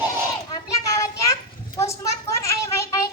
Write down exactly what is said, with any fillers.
आपल्या गावाच्या पोस्टमन कोण आहे माहित आहे?